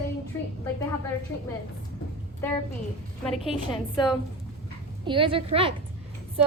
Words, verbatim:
treat like they have better treatments, therapy, medication. So you guys are correct.